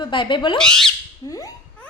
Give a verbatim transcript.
Bye bye বলো। হুম